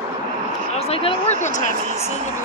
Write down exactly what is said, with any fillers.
I was like that at work one time, and he said